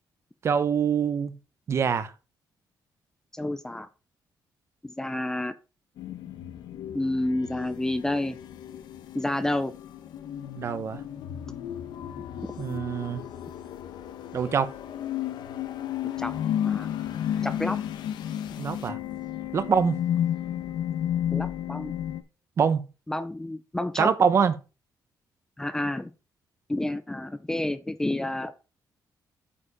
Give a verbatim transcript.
Châu già. Châu già. Già. Uhm, già gì đây? Già đầu. Đầu à? Uhm, đầu chọc. Chọc à? Chọc lóc. Lóc à? Lóc bông. Lóc bông. Bông. Bông. Bông chóc. Cá lóc bông á anh. À à. Yeah, à ok. Thế thì uh,